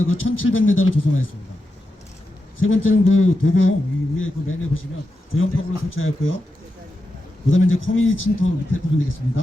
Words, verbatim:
그 천칠백 미터를 조성하였습니다. 세 번째는 그 도봉 이 위에 그 맨에 보시면 조형벽으로 설치하였고요. 그 다음에 이제 커뮤니티 침투 밑에 부분 되겠습니다.